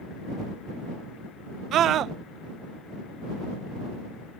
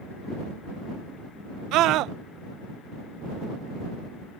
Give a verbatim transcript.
Ah!